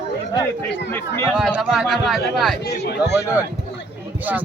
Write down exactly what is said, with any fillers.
Давай, давай, давай, давай.